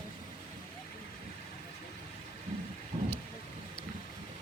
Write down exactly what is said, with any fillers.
(no speech)